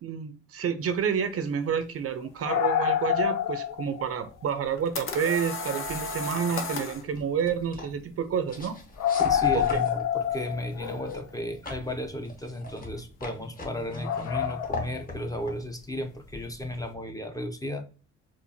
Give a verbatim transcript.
Mm, se- yo creería que es mejor alquilar un carro o algo allá, pues como para bajar a Guatapé, estar el fin de semana, tener en qué movernos, ese tipo de cosas, ¿no? Sí, es Ok. mejor porque de Medellín a Guatapé hay varias horitas, entonces podemos parar en el camino, comer, que los abuelos estiren porque ellos tienen la movilidad reducida.